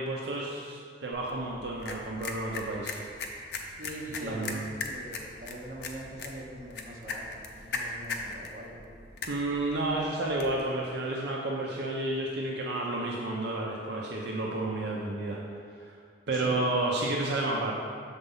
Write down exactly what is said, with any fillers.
Puestos te baja un montón a comprar en otro país. Sí, sí, también. Mm, no, eso sale igual, porque al final es una conversión y ellos tienen que ganar lo mismo en dólares, por así decirlo, por unidad vendida. Pero sí que te sale más barato.